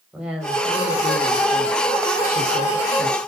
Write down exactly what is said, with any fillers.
Well,